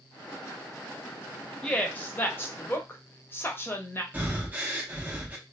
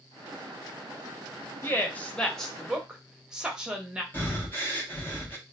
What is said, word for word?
Yes, that's the book. Such a nap.